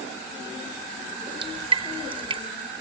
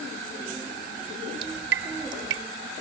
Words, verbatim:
(no speech)